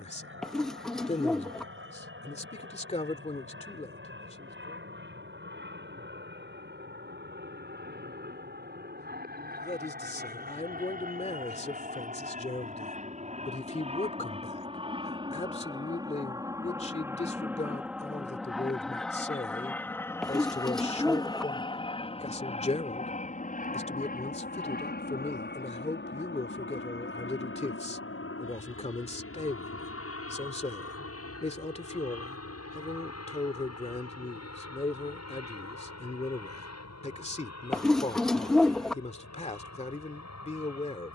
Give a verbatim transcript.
The noise of Paris, and the speaker discovered when it was too late that she was pregnant. That is to say, I am going to marry Sir Francis Geraldine, but if he would come back, absolutely would she disregard all that the world might say as to their short while. Castle Gerald is to be at once fitted up for me, and I hope you will forget our, our little tiffs and often come and stay with me. So saying, Miss Altifiorla, having told her grand news, made her adieus and went away. Take a seat, not far. He must have passed without even being aware of